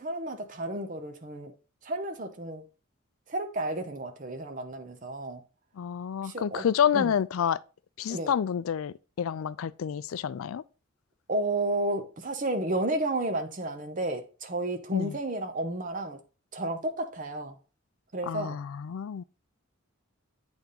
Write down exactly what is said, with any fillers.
사람마다 다른 거를 저는 살면서도 새롭게 알게 된 것 같아요. 이 사람 만나면서. 아, 혹시 그럼 어, 음, 그전에는 다 네. 비슷한 분들이랑만 갈등이 있으셨나요? 어, 사실 연애 경험이 많진 않은데 저희 네. 동생이랑 엄마랑 저랑 똑같아요. 그래서 아,